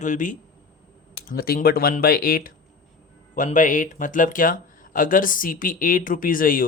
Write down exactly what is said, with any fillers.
it will be nothing but one by eight one by eight मतलब क्या, अगर C P eight rupees रही हो